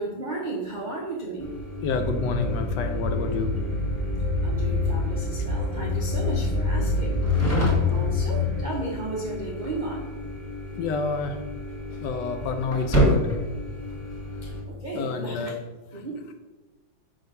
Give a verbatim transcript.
Good morning. How are you doing? Yeah, good morning. I'm fine. What about you? I'm doing fabulous as well. Thank you so much for asking. Uh, so, tell me, how is your day going on? Yeah, uh, for now it's good. Okay. And uh,